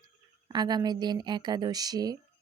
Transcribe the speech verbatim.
আগামী দিন একাদশী